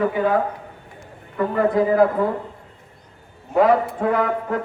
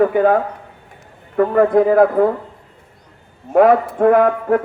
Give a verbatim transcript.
লোকেরা তোমরা জেনে রাখো, মদ জোয়া